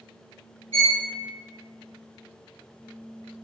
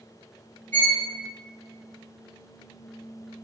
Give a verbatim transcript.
(no speech)